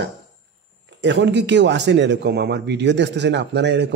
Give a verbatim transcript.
এখন কি কেউ আছেন এরকম আমার ভিডিও দেখতেছেন আপনারা এরকম